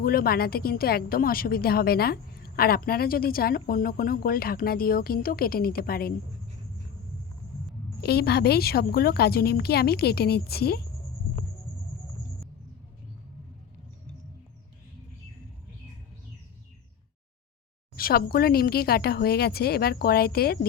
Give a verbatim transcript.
গুলো বানাতে কিন্তু একদম অসুবিধা হবে না। আর আপনারা যদি চান অন্য কোনো গোল ঢাকনা দিয়েও কিন্তু কেটে নিতে পারেন। এইভাবেই সবগুলো কাজু নিমকি আমি কেটে নিচ্ছি। সবগুলো নিমকি কাটা হয়ে গেছে। এবার কড়াইতে